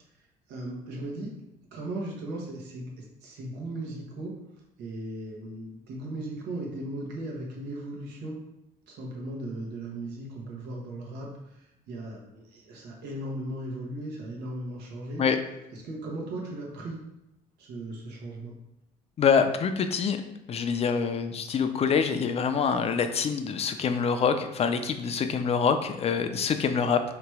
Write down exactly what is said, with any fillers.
Euh, je me dis, comment justement ces, ces- ces goûts musicaux et euh, tes goûts musicaux ont été modelés avec l'évolution tout simplement de, de la musique. On peut le voir dans le rap, il y a, ça a énormément évolué, ça a énormément changé. Ouais. Est-ce que, comment toi tu l'as pris, ce, ce changement? Bah, plus petit, je vais dire, heu, du style au collège, il y avait vraiment un la team de ceux qui aiment le rock, enfin l'équipe de ceux qui aiment le rock, heu, ceux qui aiment le rap.